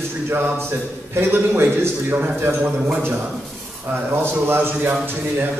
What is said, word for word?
industry jobs that pay living wages, where you don't have to have more than one job. Uh, it also allows you the opportunity to have